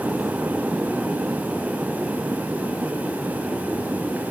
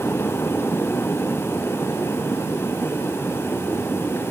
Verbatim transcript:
(no speech)